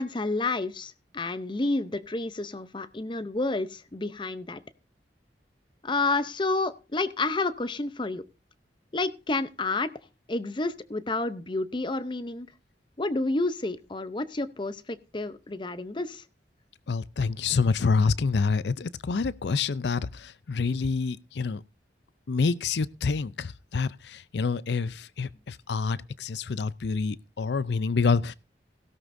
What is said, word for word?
our lives and leave the traces of our inner worlds behind that. Uh, so, like, I have a question for you. Like, can art exist without beauty or meaning? What do you say, or what's your perspective regarding this? Well, thank you so much for asking that. It's it's quite a question that really, you know, makes you think that, you know, if if, if art exists without beauty or meaning, because